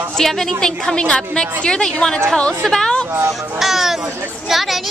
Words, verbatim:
Do you have anything coming up next year that you want to tell us about? Um, not any.